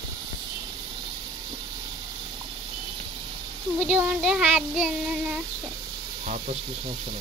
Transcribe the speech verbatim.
ভিডিওর মধ্যে হাত দেন না। হাত আসলে সমস্যা নেই।